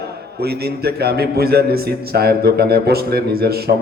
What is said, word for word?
ওই দিন থেকে আমি বুঝে নিছি চায়ের দোকানে বসলে নিজের